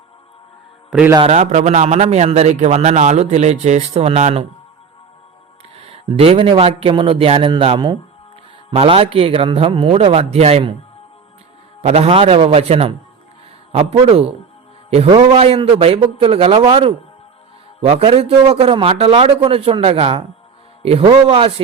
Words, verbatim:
ప్రియులారా, ప్రభునామన మీ అందరికీ వందనాలు తెలియచేస్తూ ఉన్నాను. దేవుని వాక్యమును ధ్యానిందాము. మలాకీ గ్రంథం మూడవ అధ్యాయము పదహారవ వచనం. అప్పుడు యెహోవా యందు భయభక్తులు గలవారు ఒకరితో ఒకరు మాటలాడుకొనుచుండగా యెహోవా